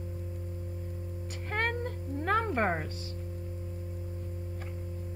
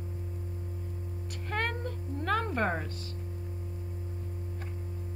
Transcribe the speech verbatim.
ten numbers.